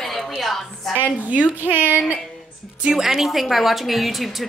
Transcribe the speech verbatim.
And you can do anything by watching a YouTube tutorial.